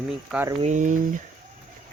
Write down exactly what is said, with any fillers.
Carwin